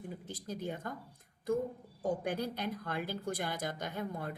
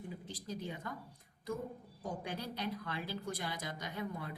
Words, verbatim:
ने ब्रिटिश ने दिया था। तो ओपेरन एंड हाल्डेन को जाना जाता है मॉडर्न